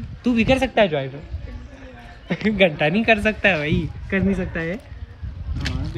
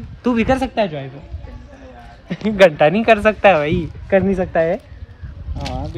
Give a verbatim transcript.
तू भी कर सकता है ज्वाइन। घंटा नहीं कर सकता है भाई, कर नहीं सकता है। हाँ